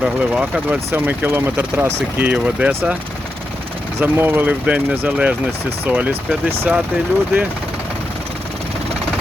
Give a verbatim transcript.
Гливаха, двадцять сьомий кілометр траси Київ-Одеса. Замовили в День Незалежності Соліс п'ятдесят люди.